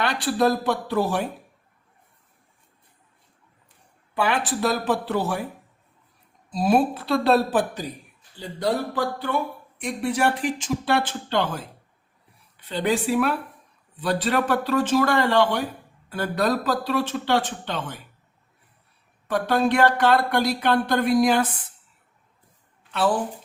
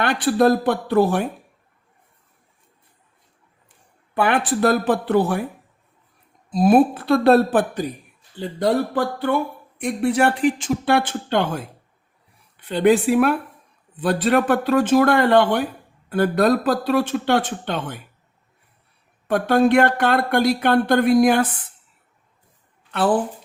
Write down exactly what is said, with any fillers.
પાંચ દલપત્રો હોય પાંચ દલપત્રો હોય મુક્ત દલપત્રી એટલે દલપત્રો એકબીજાથી છૂટા છૂટા હોય ફેબેસીમાં વજ્રપત્રો જોડાયેલા હોય અને દલપત્રો છૂટા છૂટા હોય પતંગિયાકાર કલિકાંતર વિન્યાસ આવો